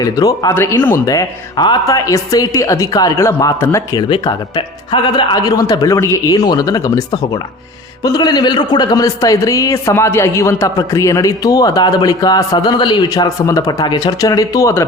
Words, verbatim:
ಹೇಳಿದ್ರು. ಆದ್ರೆ ಇನ್ನು ಮುಂದೆ ಆತ ಎಸ್ ಐ ಟಿ ಅಧಿಕಾರಿಗಳ ಮಾತನ್ನ ಕೇಳಬೇಕಾಗತ್ತೆ. ಹಾಗಾದ್ರೆ ಆಗಿರುವಂತಹ ಬೆಳವಣಿಗೆ ಏನು ಅನ್ನೋದನ್ನ ಗಮನಿಸ್ತಾ ಹೋಗೋಣ. ಬಂಧುಗಳೇ, ನೀವೆಲ್ಲರೂ ಕೂಡ ಗಮನಿಸ್ತಾ ಇದ್ರಿ, ಸಮಾಧಿ ಅಗಿಯುವಂತಹ ಪ್ರಕ್ರಿಯೆ ನಡೀತು. ಅದಾದ ಬಳಿಕ ಸದನದಲ್ಲಿ ಈ ವಿಚಾರಕ್ಕೆ ಸಂಬಂಧಪಟ್ಟ ಹಾಗೆ ಚರ್ಚೆ ನಡೀತು. ಅದರ